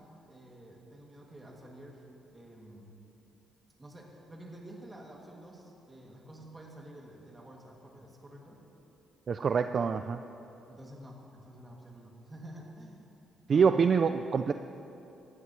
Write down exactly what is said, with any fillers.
eh, tengo miedo que al salir, eh, no sé, lo que entendí es que la, la opción dos, eh, las cosas pueden salir de, de la bolsa, ¿es correcto? Es correcto, ajá. Entonces no, esa es la opción uno. Sí, opino completamente.